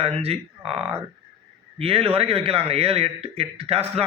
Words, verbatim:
அஞ்சு ஆறு ஏழு வரைக்கும் வைக்கலாங்க. ஏழு எட்டு எட்டு டாஸ்க் தான்.